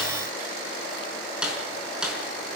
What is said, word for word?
(no speech)